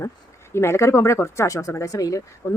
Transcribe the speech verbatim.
ഈ മേലക്കറി പോകുമ്പോഴേ കുറച്ച് ആശ്വാസം. എന്താ വെച്ചാൽ വെയിൽ ഒന്ന്